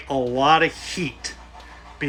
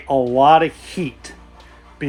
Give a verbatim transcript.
a lot of heat